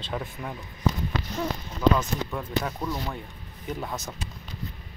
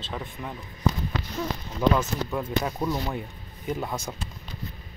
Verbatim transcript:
مش عارف ماله والله العظيم، البايب بتاعي كله ميه، ايه اللي حصل؟